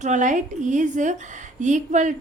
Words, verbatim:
electrolyte is equal